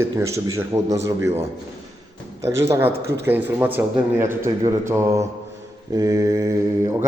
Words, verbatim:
W kwietniu jeszcze by się chłodno zrobiło. Także taka krótka informacja ode mnie. Ja tutaj biorę to yy,